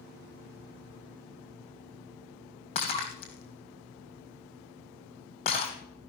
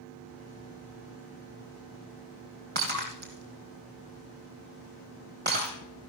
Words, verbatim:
(no speech)